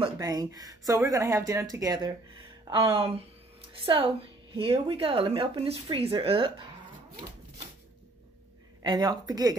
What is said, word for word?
mukbang. So we're gonna have dinner together. Um, so here we go. Let me open this freezer up. And don't forget,